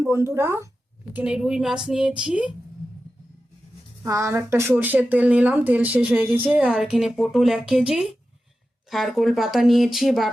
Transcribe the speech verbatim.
বন্ধুরা এখানে রুই মাছ নিয়েছি আর একটা সরষের তেল নিলাম, তেল শেষ হয়ে গেছে। আর এখানে পটল এক কেজি, খারকোল পাতা নিয়েছি